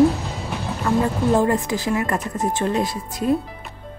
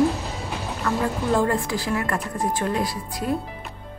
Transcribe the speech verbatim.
আমরা কুলাউড়া স্টেশনের কাছাকাছি চলে এসেছি।